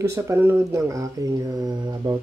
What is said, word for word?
Sa panonood ng aking uh, about